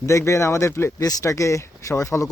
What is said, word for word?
দেখবেন আমাদের পেজটাকে সবাই ফলো